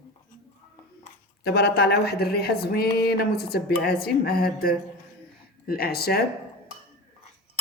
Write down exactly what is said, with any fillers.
دابا راه طالعه واحد الريحه زوينه متتبعاتي مع هاد الاعشاب.